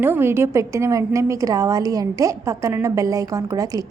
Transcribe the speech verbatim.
నేను వీడియో పెట్టిన వెంటనే మీకు రావాలి అంటే పక్కనున్న బెల్ ఐకాన్ కూడా క్లిక్